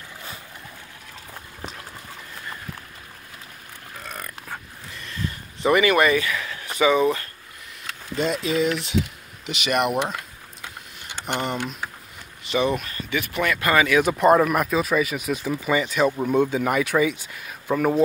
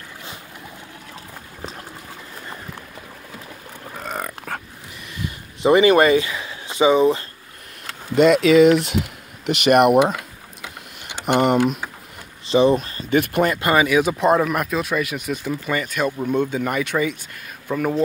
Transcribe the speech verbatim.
So anyway, so that is the shower. Um, so this plant pond is a part of my filtration system. Plants help remove the nitrates from the water.